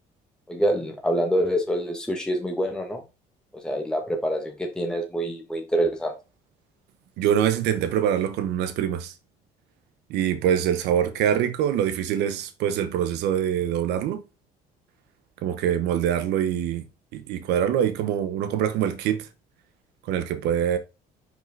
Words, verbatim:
Oiga, el- hablando de eso, el sushi es muy bueno, ¿no? O sea, y la preparación que tiene es muy, muy interesante. Yo una vez intenté prepararlo con unas primas y pues el sabor queda rico, lo difícil es pues el proceso de doblarlo, como que moldearlo y, y, y cuadrarlo. Ahí como uno compra como el kit con el que puede